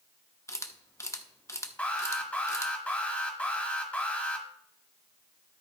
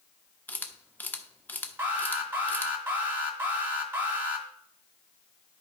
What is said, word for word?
(no speech)